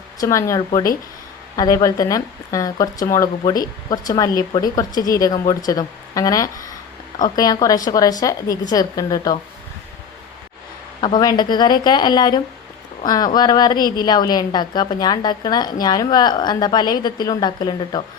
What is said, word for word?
കുറച്ച് മഞ്ഞൾപ്പൊടി, അതേപോലെ തന്നെ കുറച്ച് മുളക് പൊടി, കുറച്ച് മല്ലിപ്പൊടി, കുറച്ച് ജീരകം പൊടിച്ചതും അങ്ങനെ ഒക്കെ ഞാൻ കുറേശ്ശെ കുറേശ്ശെ ഇതിലേക്ക് ചേർക്കുന്നുണ്ട് കേട്ടോ. അപ്പോൾ വെണ്ടക്ക കറിയൊക്കെ എല്ലാവരും വേറെ വേറെ രീതിയിലാവില്ലേ ഉണ്ടാക്കുക. അപ്പോൾ ഞാൻ ഉണ്ടാക്കണ ഞാനും എന്താ പല വിധത്തിലും ഉണ്ടാക്കലുണ്ട് കേട്ടോ.